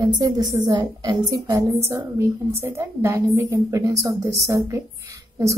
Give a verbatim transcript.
can say this is a L C panel, so we can say that dynamic impedance of this circuit is